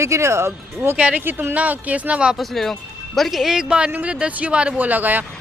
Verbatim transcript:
लेकिन वो कह रहे कि तुम ना केस ना वापस ले लो, बल्कि एक बार नहीं मुझे दस बार बोला गया।